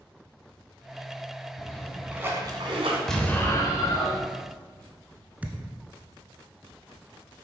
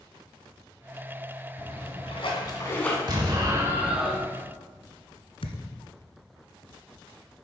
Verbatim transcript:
(no speech)